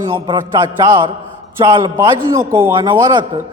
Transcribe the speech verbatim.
भ्रष्टाचार चालबाजियों को अनवरत